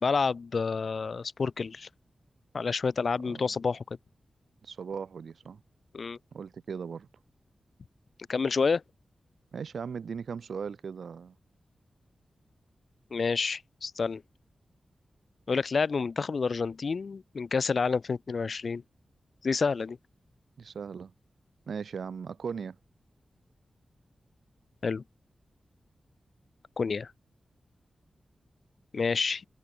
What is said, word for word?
بلعب آه، سبوركل على شوية ألعاب من بتوع اه، صباح وكده. صباح ودي صح. مم. قلت كده برضو. نكمل شوية. ماشي يا عم، اديني كام سؤال كده. ماشي استنى. يقول لك لاعب من منتخب الأرجنتين من كأس العالم ألفين واتنين وعشرين. دي سهلة دي. دي سهلة. ماشي يا عم، اكونيا. حلو. كونيا. ماشي.